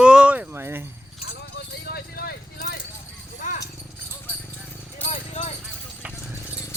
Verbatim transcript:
โอ้ยไม่เลย